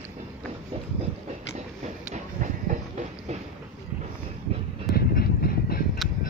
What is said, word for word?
(no speech)